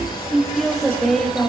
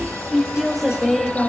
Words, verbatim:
He feels a big